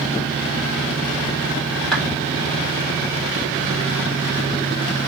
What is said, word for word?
(no speech)